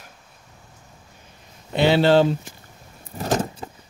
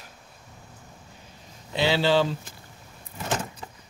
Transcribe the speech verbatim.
And um,